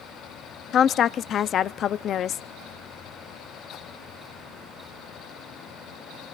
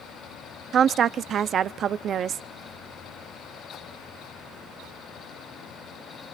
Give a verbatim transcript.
Comstock has passed out of public notice.